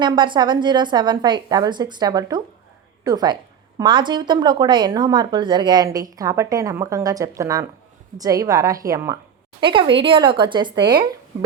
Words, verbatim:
Number seven zero seven five double six double two two five. మా జీవితంలో కూడా ఎన్నో మార్పులు జరిగాయండి, కాబట్టే నమ్మకంగా చెప్తున్నాను. జై వారాహి అమ్మ. ఇక వీడియోలోకి వచ్చేస్తే